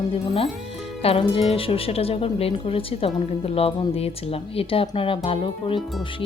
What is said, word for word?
দেব না, কারণ যে সরষেটা যখন ব্লেন্ড করেছি তখন কিন্তু লবণ দিয়েছিলাম। এটা আপনারা ভালো করে কষিয়ে